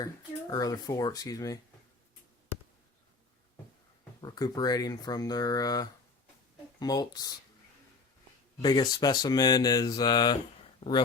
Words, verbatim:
or rather four, excuse me, recuperating from their uh, molts. Biggest specimen is uh,